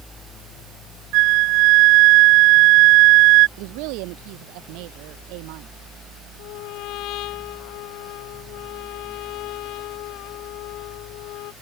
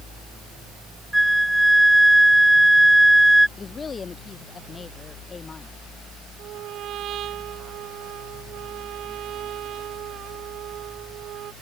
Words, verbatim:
It is really in the keys of F major or A minor.